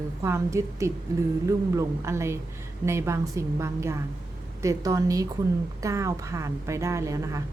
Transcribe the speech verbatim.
ความยึดติดหรือลุ่มหลงอะไรในบางสิ่งบางอย่างแต่ตอนนี้คุณก้าวผ่านไปได้แล้วนะคะ